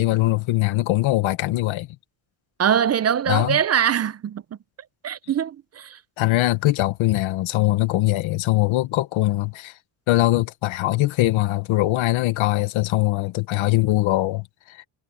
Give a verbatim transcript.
nhưng mà luôn là phim nào nó cũng có một vài cảnh như vậy. ờ thì đúng đúng Đó, biết mà. thành ra cứ chọn phim nào xong rồi nó cũng vậy, xong rồi có, có cùng lâu lâu tôi phải hỏi trước khi mà tôi rủ ai đó đi coi, xong xong rồi tôi phải hỏi trên Google.